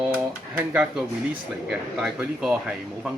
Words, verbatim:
個 handguard 個 release 嚟嘅，但係佢呢個係冇分。